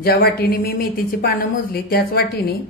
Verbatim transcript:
ज्या वाटीने मी मेथीची पानं मोजली त्याच वाटीने